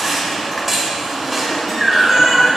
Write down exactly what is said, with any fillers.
(no speech)